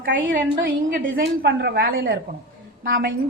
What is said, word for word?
கை ரெண்டும் இங்க டிசைன் பண்ற வேலையில இருக்கணும். நாம